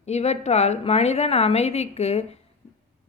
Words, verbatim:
இவற்றால் மனிதன் அமைதிக்கு